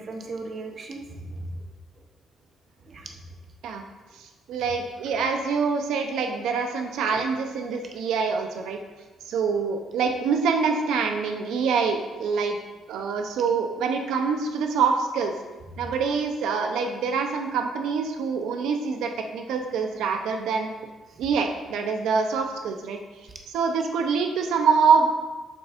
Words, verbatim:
Defensive reactions. Yeah, like as you said, like there are some challenges in this A I also, right? So, like misunderstanding A I, like uh, so when it comes to the soft skills nowadays, uh, like there are some companies who only sees the technical skills rather than A I, that is the soft skills, right? So this could lead to some of